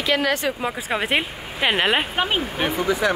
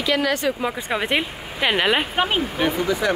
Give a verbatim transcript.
Vilken supmaker ska vi till? Den eller? Flamingo. Du får bestämma.